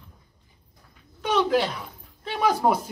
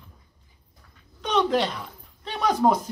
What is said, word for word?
Então, Terra, tem mais mocinho.